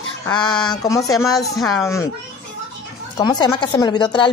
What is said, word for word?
Uh, ¿Cómo se llama? Um, ¿Cómo se llama? Que se me olvidó traer